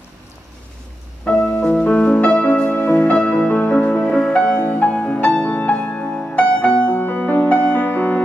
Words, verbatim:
(no speech)